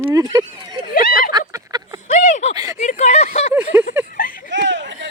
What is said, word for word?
ಹಿಡ್ಕೊಳ್ಳ